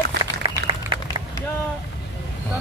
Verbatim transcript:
(no speech)